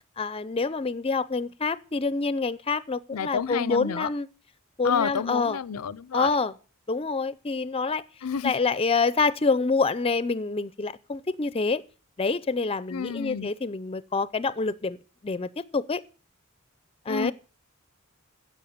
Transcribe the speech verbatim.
À, nếu mà mình đi học ngành khác thì đương nhiên ngành khác nó cũng Lại là tốn hai tốn năm bốn nữa. năm, bốn Ờ, năm tốn bốn ờ, năm nữa, đúng rồi. ờ, đúng rồi, thì nó lại lại lại, ờ, ra trường muộn này, mình mình thì lại không thích như thế. Đấy, cho nên là mình nghĩ như Ừm. thế thì mình mới có cái động lực để để mà tiếp tục ấy. Ấy. Ừm.